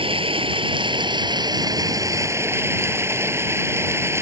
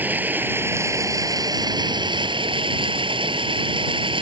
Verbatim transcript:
(no speech)